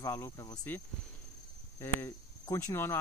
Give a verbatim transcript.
valor para você. É, continuando a